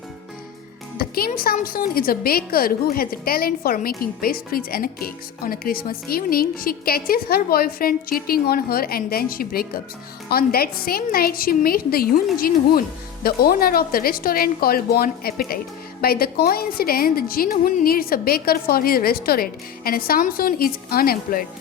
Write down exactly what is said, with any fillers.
The Kim Samsoon is a baker who has a talent for making pastries and cakes. On a Christmas evening, she catches her boyfriend cheating on her and then she breaks up. On that same night, she meets the Yoon Jin Hoon, the owner of the restaurant called Bon Appetit. By the coincidence, the Jin Hoon needs a baker for his restaurant and Samsoon is unemployed.